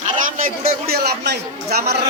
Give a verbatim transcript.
আর আর নাই গুড়ে গুড়িয়ে লাভ নাই জামার